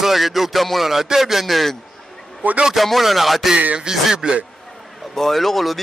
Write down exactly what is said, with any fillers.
que docteur Monana, t'es bien. Le docteur Monana a été invisible. Bon, et le